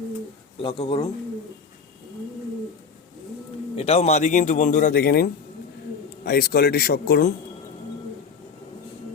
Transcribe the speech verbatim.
লক্ষ্য করুন, এটাও মাদি কিন্তু বন্ধুরা দেখে নিন, আইস কোয়ালিটি শক করুন।